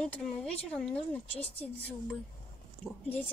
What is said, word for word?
Утром и вечером нужно чистить зубы. Дети